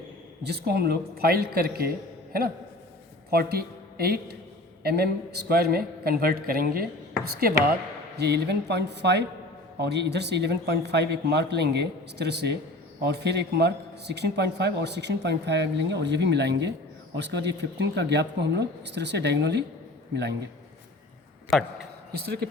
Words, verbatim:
जिसको हम लोग फाइल करके है ना अड़तालीस एम एम स्क्वायर में कन्वर्ट करेंगे। उसके बाद ये ग्यारह पॉइंट पाँच और ये इधर से ग्यारह पॉइंट पाँच एक मार्क लेंगे इस तरह से, और फिर एक मार्क सोलह पॉइंट पाँच और सोलह पॉइंट पाँच लेंगे और ये भी मिलाएंगे, और उसके बाद ये पंद्रह का गैप को हम लोग इस तरह से डायगोनली मिलाएंगे। इस तरह के